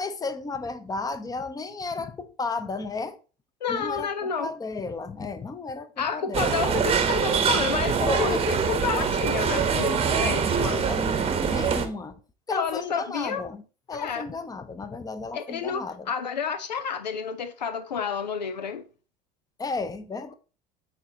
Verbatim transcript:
Mercedes, na verdade, ela nem era culpada, né? Não, não era, era culpa não. dela. É, não era culpa A culpa dela. dela não, mas o ela tinha nenhuma. Ela, ela não sabia. Ela é. foi enganada, na verdade ela ele foi enganada. Não... Agora eu acho errado ele não ter ficado com ela no livro, hein? É, verdade.